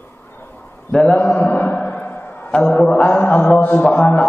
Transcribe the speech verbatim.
Dalam Al-Quran Allah Subhanahu